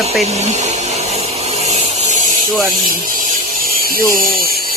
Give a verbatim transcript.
เป็นส่วนอยู่